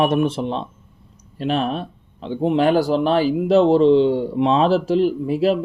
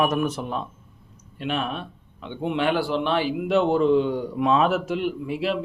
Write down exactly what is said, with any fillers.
மாதம்னு சொல்லலாம். ஏன்னா அதுக்கும் மேலே சொன்னால் இந்த ஒரு மாதத்தில் மிக